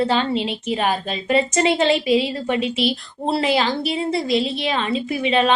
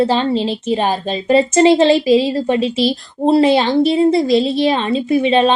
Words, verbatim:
தான் நினைக்கிறார்கள். பிரச்சனைகளை பெரிதுபடுத்தி உன்னை அங்கிருந்து வெளியே அனுப்பிவிடலாம்